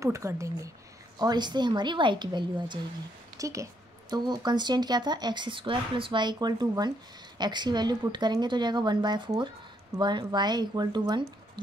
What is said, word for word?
Put कर देंगे और इससे हमारी y की वैल्यू आ जाएगी। ठीक है, तो वो कंस्टेंट क्या था, x square plus Y equal to one. X की वैल्यू पुट करेंगे तो जाएगा one by four, one Y equal to one,